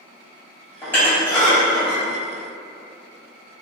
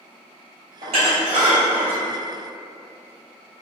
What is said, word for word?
(no speech)